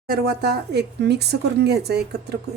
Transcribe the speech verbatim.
सर्व आता एक मिक्स करून घ्यायचं एकत्र